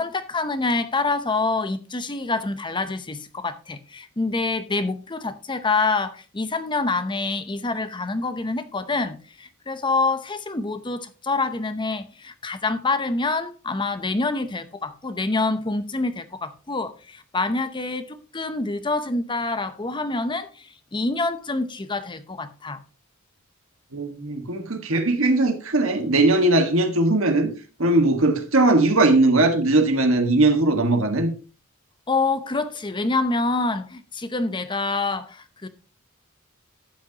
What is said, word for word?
선택하느냐에 따라서 입주 시기가 좀 달라질 수 있을 것 같아. 근데 내 목표 자체가 이삼 년 안에 이사를 가는 거기는 했거든. 그래서 새 집 모두 적절하기는 해. 가장 빠르면 아마 내년이 될 것 같고, 내년 봄쯤이 될 것 같고, 만약에 조금 늦어진다라고 하면은 이 년쯤 뒤가 될 것 같아. 음, 그럼 그 갭이 굉장히 크네. 내년이나 이 년쯤 후면은. 그럼 뭐 그런 특정한 이유가 있는 거야? 좀 늦어지면은 이 년 후로 넘어가는? 어, 그렇지. 왜냐면 지금 내가 그